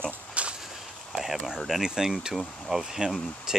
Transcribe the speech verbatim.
So I haven't heard anything to of him taking